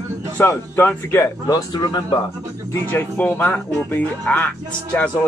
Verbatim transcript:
So don't forget, lots to remember. D J Format will be at Jazzology.